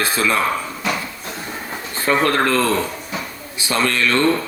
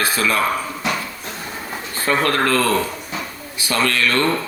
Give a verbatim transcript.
చేస్తున్నాం. సహోదరుడు సమూయేలు